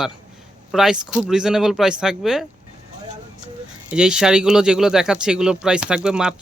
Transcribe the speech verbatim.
আর price খুব reasonable price থাকবে। এই যে শাড়িগুলো যেগুলো দেখাচ্ছে এগুলোর প্রাইস থাকবে মাত্র